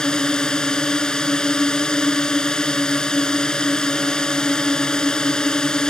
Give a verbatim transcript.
(no speech)